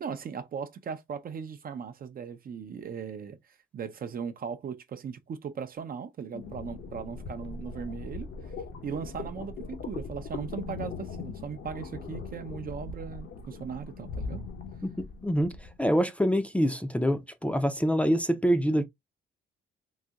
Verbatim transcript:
Não, assim, aposto que a própria rede de farmácias deve, é, deve fazer um cálculo, tipo assim, de custo operacional, tá ligado? Para não, para não ficar no, no vermelho e lançar na mão da prefeitura. Falar assim, ó, não precisa me pagar as vacinas, só me paga isso aqui que é mão de obra, funcionário e tal, tá ligado? Uhum. É, eu acho que foi meio que isso, entendeu? Tipo, a vacina ela ia ser perdida